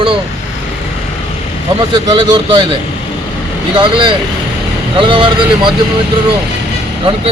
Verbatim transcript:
ಸಮಸ್ಯೆ ತಲೆದೋರ್ತಾ ಇದೆ. ಈಗಾಗಲೇ ಕಳೆದ ವಾರದಲ್ಲಿ ಮಾಧ್ಯಮ ಮಿತ್ರರು